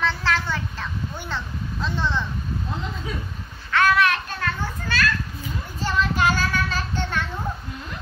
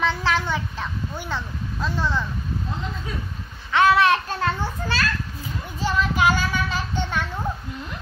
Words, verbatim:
Mandan watta. Oi nanu. Onno nanu. Onno nanu. Ar amar ekta nanu আছে না? ওই যে আমার কালা নানা একটা নানু।